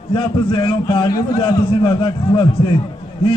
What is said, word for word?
Já fizeram carga, já fizeram da rua.